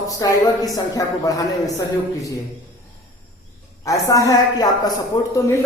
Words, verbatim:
Subscriber की संख्या को बढ़ाने में सहयोग कीजिए। ऐसा है कि आपका सपोर्ट तो मिल